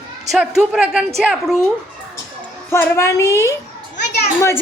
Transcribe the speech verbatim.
છઠ્ઠું પ્રકરણ છે આપણું ફરવાની મજા.